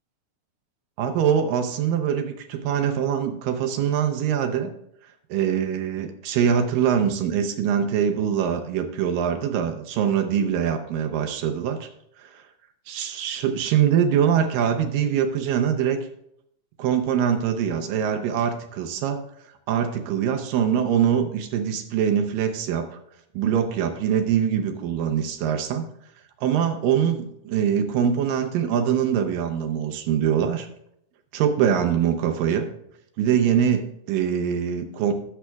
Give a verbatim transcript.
Abi o aslında böyle bir kütüphane falan kafasından ziyade eee, şeyi hatırlar mısın? Eskiden table'la yapıyorlardı da sonra div'le yapmaya başladılar. Ş- şimdi diyorlar ki abi div yapacağına direkt komponent adı yaz. Eğer bir article'sa article yaz, sonra onu işte display'ini flex yap, block yap, yine div gibi kullan istersen. Ama onun eee, komponentin adının da bir anlamı olsun diyorlar. Çok beğendim o kafayı. Bir de yeni eee,